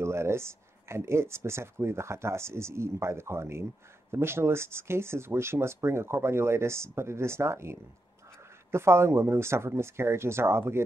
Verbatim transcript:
lettuce, and it, specifically the chatas, is eaten by the Kohanim. The Mishnah lists cases where she must bring a korban yoledes, but it is not eaten. The following women who suffered miscarriages are obligated